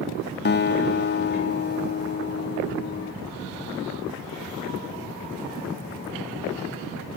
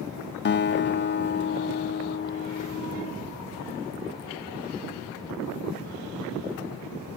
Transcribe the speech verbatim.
(no speech)